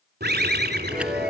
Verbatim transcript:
(no speech)